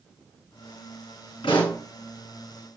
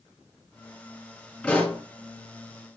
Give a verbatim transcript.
(no speech)